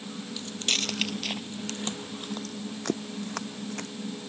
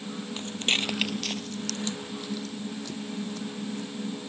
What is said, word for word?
(no speech)